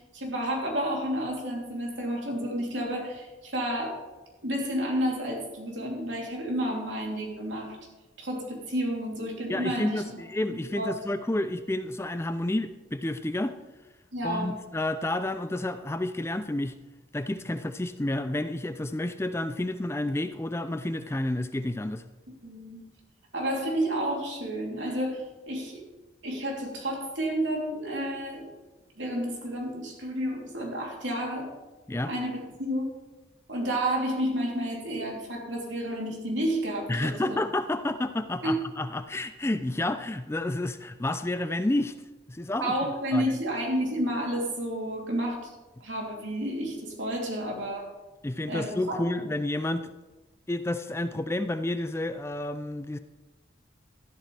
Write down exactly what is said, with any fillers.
Ich habe aber auch ein Auslandssemester gemacht und so. Und ich glaube, ich war ein bisschen anders als du, so, weil ich habe immer ein Ding gemacht, trotz Beziehung und so. Ich bin Ja, ich immer finde das nicht eben, ich finde das voll cool. Ich bin so ein Harmoniebedürftiger und ja, äh, da dann, und das habe hab ich gelernt für mich, da gibt es kein Verzicht mehr. Wenn ich etwas möchte, dann findet man einen Weg oder man findet keinen. Es geht nicht anders. aber das finde ich auch schön. Also ich, ich hatte trotzdem dann äh, während des gesamten Studiums und acht Jahre Ja? eine Beziehung. Und da habe ich mich manchmal jetzt eher gefragt, was wäre, wenn ich die nicht gehabt hätte. Ja, das ist, was wäre, wenn nicht? Das ist auch eine schöne Auch wenn Frage. ich eigentlich immer alles so gemacht habe, wie ich das wollte, aber Ich finde das äh, so cool, wenn jemand, das ist ein Problem bei mir, diese, ähm, diese